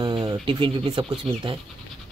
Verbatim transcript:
Tiffin विफिन सब कुछ मिलता है।